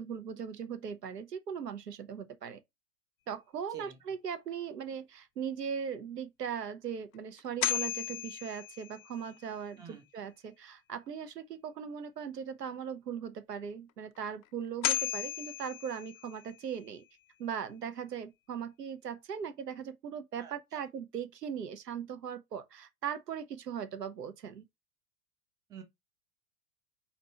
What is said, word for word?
ভুল বোঝাবুঝি হতেই পারে। যেকোনো মানুষের সাথে হতে পারে। তখন জি। আসলে কি আপনি মানে নিজের দিকটা যে মানে সরি বলার যে একটা বিষয় আছে বা ক্ষমা চাওয়ার যে হুম। বিষয় আছে, আপনি আসলে কি কখনো মনে করেন যে এটা তো আমারও ভুল হতে পারে। মানে তার ভুলও হতে পারে। কিন্তু তারপর আমি ক্ষমাটা চেয়ে নেই। বা দেখা যায় ক্ষমা কি চাচ্ছেন নাকি দেখা যায় পুরো ব্যাপারটা আচ্ছা। আগে দেখে নিয়ে শান্ত হওয়ার পর তারপরে কিছু হয়তোবা বলছেন? হুম।